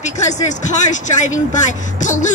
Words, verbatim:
because there's cars driving by, pollution.